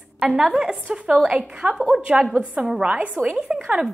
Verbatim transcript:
Another is to fill a cup or jug with some rice or anything kind of